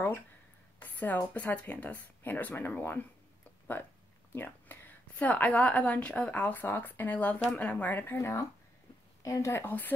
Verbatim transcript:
world. So, besides pandas. Pandas are my number one. But, you know. So, I got a bunch of owl socks, and I love them, and I'm wearing a pair now. And I also